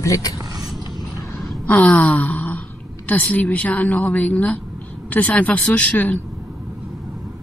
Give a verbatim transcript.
Blick. Ah, das liebe ich ja an Norwegen, ne? Das ist einfach so schön.